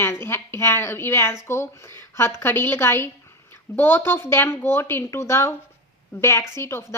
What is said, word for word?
इवैज को हथकड़ी लगाई। Both of them goat into the back seat of the